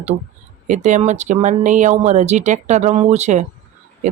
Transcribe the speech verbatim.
હતું. એ તો એમ જ કે મને નહીં આ ઉંમર હજી ટ્રેક્ટર રમવું છે.